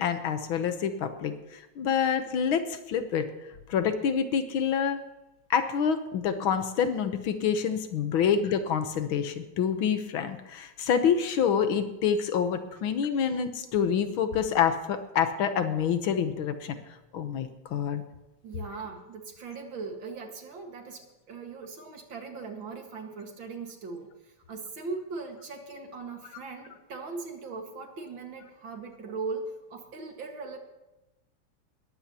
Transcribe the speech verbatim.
and as well as the public. But let's flip it. Productivity killer at work, the constant notifications break the concentration, to be frank. Studies show it takes over twenty minutes to refocus after, after a major interruption. Oh my god. Yeah, that's terrible. Uh, yeah, it's, you know, that is uh, you're so much terrible and horrifying for studies too. A simple check-in on a friend turns into a forty-minute habit roll of ill- irrelevant